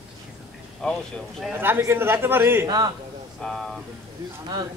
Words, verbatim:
अवश्य हामी किन रातभरि